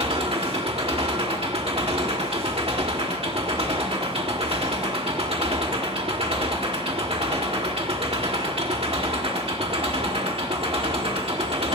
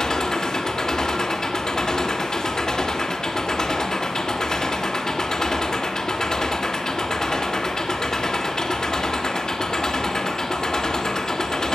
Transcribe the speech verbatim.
(no speech)